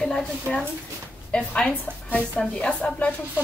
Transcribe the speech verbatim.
geleitet werden. F eins heißt dann die Erstableitung von